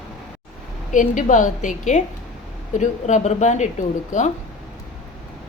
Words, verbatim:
End ഭാഗത്തേക്ക് ഒരു rubber band ഇട്ട് കൊടുക്കുക.